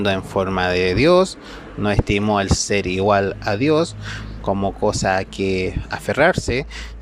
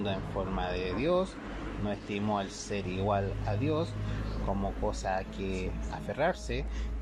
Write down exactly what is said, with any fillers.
en forma de Dios, no estimó el ser igual a Dios como cosa que aferrarse,